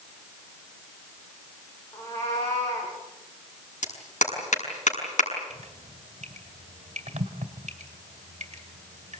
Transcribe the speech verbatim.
(no speech)